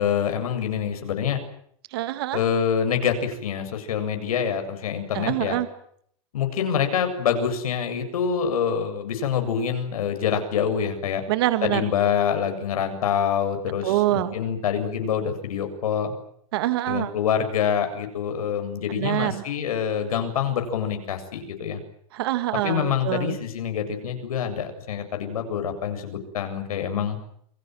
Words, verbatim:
eee, emang gini nih sebenarnya, Heeh heeh. eee, negatifnya sosial media ya atau misalnya internet Heeh ya, heeh. mungkin mereka bagusnya itu, eee, bisa ngehubungin, eee, jarak jauh ya kayak Benar tadi benar. Mbak lagi ngerantau terus Betul. mungkin tadi mungkin Mbak udah video call Heeh dengan heeh. keluarga gitu, mmm, jadinya Benar. masih, eee, gampang berkomunikasi gitu ya. Heeh Tapi heeh, memang tadi betul. sisi negatifnya juga ada, misalnya tadi Mbak beberapa yang disebutkan kayak emang